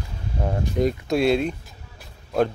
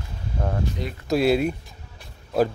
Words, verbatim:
एक तो येरी और